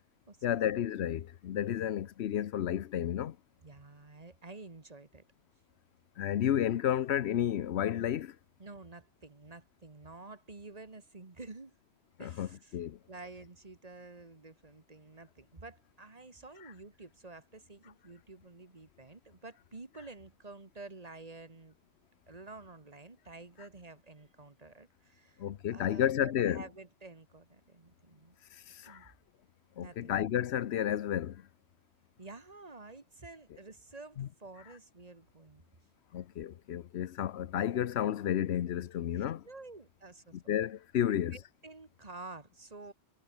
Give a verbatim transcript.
Yeah, So that is right. That is an experience for lifetime, you know. yeah, I, I enjoyed it. And you encountered any wildlife? No, nothing, nothing, not even a single Okay. lion, cheetah, different thing, nothing. But I saw in YouTube, so after seeing it YouTube only we went. But people encounter lion, no, not lion, tiger they have encountered. Okay, Uh, tigers are but I there. haven't encountered anything. No, Okay, nothing. tigers are there as well. Yeah, it's an reserved forest we are going. Okay, okay, okay. So, uh, tiger sounds very dangerous to me, you know. No, uh, so sorry. They're We furious. went in car, so